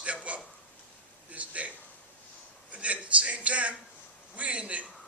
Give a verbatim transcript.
step up this day. But at the same time, we're in the